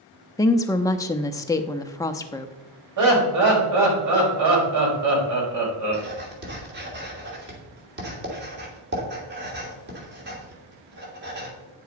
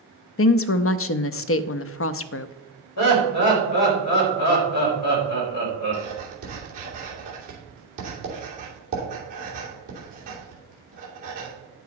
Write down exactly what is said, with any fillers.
Things were much in this state when the frost broke.